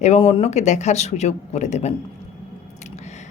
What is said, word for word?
এবং অন্যকে দেখার সুযোগ করে দেবেন।